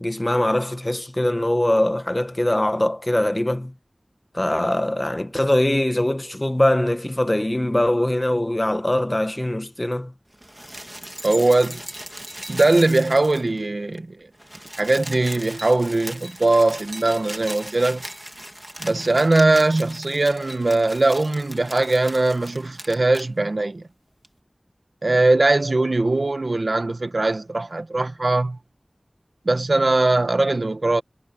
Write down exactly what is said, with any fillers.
جسمها معرفش تحسه كده ان هو حاجات كده اعضاء كده غريبة. ف يعني ابتدوا ايه يزودوا الشكوك بقى ان في فضائيين بقى وهنا وعلى الارض عايشين وسطنا. هو ده اللي بيحاول ي... الحاجات دي بيحاولوا يحطوها في دماغنا زي ما قلت لك. بس أنا شخصيا ما لا أؤمن بحاجة أنا ما شفتهاش بعينيا. آه، اللي عايز يقول يقول، واللي عنده فكرة عايز يطرحها يطرحها. بس أنا راجل ديمقراطي.